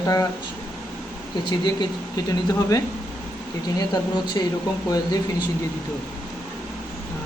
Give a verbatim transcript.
কে কেচি দিয়ে কেটে নিতে হবে, কেটে নিয়ে তারপর হচ্ছে এরকম কয়েল দিয়ে ফিনিশিং দিয়ে দিতে হবে।